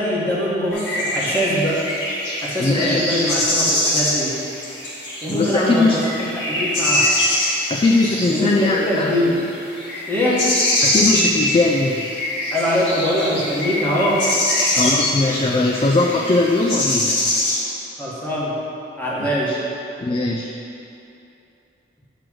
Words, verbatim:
ده برضه اساس بقى اساس العلاج بقى مع الحاجات دي. بس اكيد اكيد اكيد مش الانسان يعني ايه؟ اكيد مش الانسان يعني. انا عليك بقول لك مستنيك اهو. خلاص ماشي يا ريس، هظبط كده اليوم واجيلك. خلصان على الرايق. ماشي.